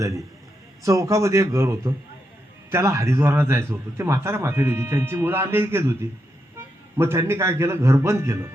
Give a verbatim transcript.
झाली. चौकामध्ये एक घर होतं, त्याला हरिद्वारला जायचं होतं. ते म्हातारा म्हातारी होती, त्यांची मुलं अमेरिकेत होती. मग त्यांनी काय केलं, घर बंद केलं.